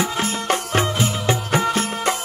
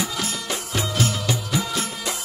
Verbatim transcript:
(no speech)